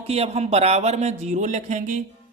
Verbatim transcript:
कि अब हम बराबर में जीरो लिखेंगे